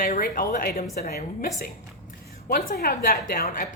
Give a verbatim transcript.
I write all the items that I am missing. Once I have that down, I